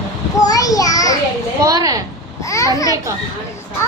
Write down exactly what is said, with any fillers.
போறேன் சண்டேக்கா